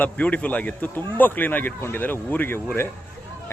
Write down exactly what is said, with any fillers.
Beautiful ಆಗಿತ್ತು, ತುಂಬ ಕ್ಲೀನಾಗಿ ಇಟ್ಕೊಂಡಿದ್ದಾರೆ, ಊರಿಗೆ ಊರೇ.